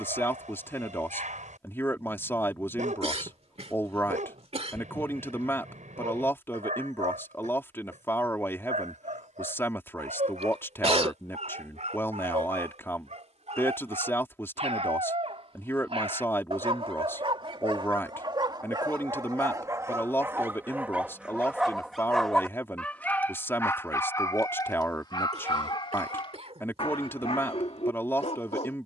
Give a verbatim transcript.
The south was Tenedos, and here at my side was Imbros, all right, and according to the map, but aloft over Imbros, aloft in a faraway heaven, was Samothrace, the watchtower of Neptune. Well now, I had come. There to the south was Tenedos, and here at my side was Imbros, all right, and according to the map, but aloft over Imbros, aloft in a faraway heaven, was Samothrace, the watchtower of Neptune. Right, and according to the map, but aloft over Imbros,